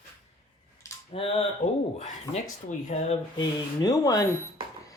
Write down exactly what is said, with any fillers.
Uh, oh, next we have a new one.